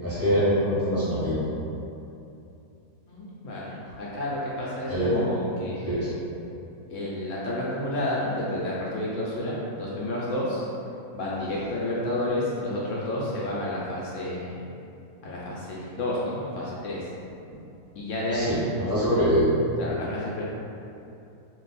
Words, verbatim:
a scrivere appunto una sconfitta. Mm, vale. Acá lo que pasa es Allá como que sí, el- la tabla acumulada, ¿no? De, de apertura y clausura, los primeros dos van directo a Libertadores y los otros dos se van a la fase, a la fase dos, ¿no? O fase tres. Y ya de sí, ahí, la fase previa. claro, la fase previa.